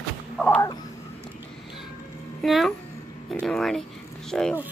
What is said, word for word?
Now, I'm ready to show you